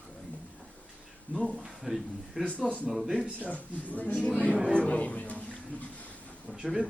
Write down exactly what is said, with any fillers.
Ну, рідні, Христос народився. Очевидно,